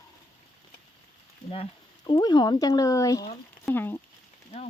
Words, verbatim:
นะอุ้ยหอมจังเลยหอมไม่หาย